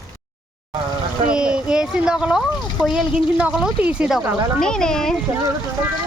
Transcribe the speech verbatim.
వేసింది ఒకరు, పొయ్యి వెలిగించింది ఒకరు, తీసేది ఒకరు. నేనే